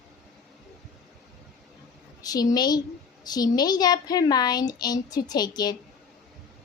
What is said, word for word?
She made, she made up her mind and to take it.